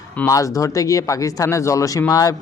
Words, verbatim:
মাছ ধরতে গিয়ে পাকিস্তানের জলসীমায়